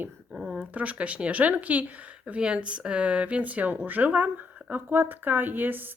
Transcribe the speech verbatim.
troszkę śnieżynki, więc, więc ją użyłam. Okładka jest